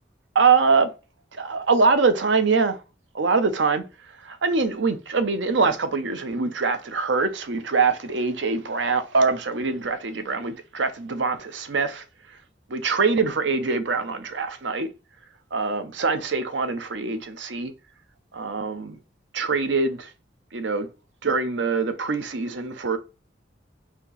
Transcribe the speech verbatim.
Uh, a lot of the time, yeah. A lot of the time. I mean, we. I mean, in the last couple of years, I mean, we've drafted Hurts, we've drafted A J Brown. Or I'm sorry, we didn't draft A J Brown. We drafted Devonta Smith. We traded for A J Brown on draft night. Um, signed Saquon in free agency. Um, traded, you know, during the the preseason for